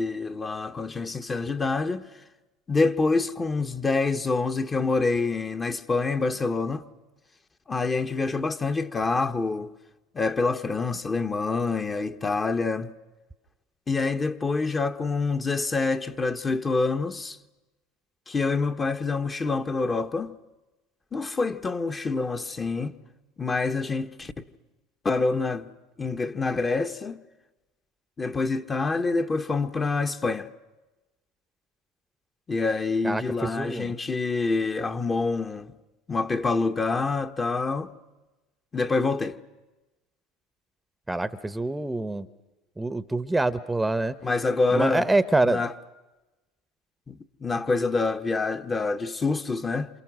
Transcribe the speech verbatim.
lá quando eu tinha uns cinco anos de idade. Depois, com uns dez, onze, que eu morei na Espanha, em Barcelona. Aí a gente viajou bastante de carro, é, pela França, Alemanha, Itália. E aí depois, já com dezessete para dezoito anos, que eu e meu pai fizemos um mochilão pela Europa. Não foi tão mochilão assim, mas a gente parou na, em Gr- na Grécia, depois Itália e depois fomos para Espanha. E aí de Caraca, foi lá a surreal. gente arrumou um, um A P para alugar e tal. E depois voltei. Caraca, fez o, o, o tour guiado por lá, né? Mas Mas agora, é, é, cara. na, na coisa da viagem, da, de sustos, né?